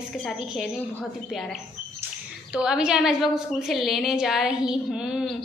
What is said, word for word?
इसके साथ ही खेल रही हूँ, बहुत ही प्यारा है। तो अभी जाए मैं अजबा को स्कूल से लेने जा रही हूँ।